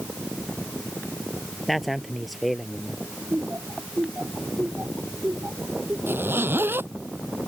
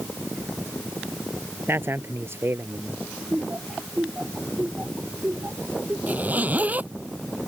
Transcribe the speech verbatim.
That's Anthony's feeling, you know.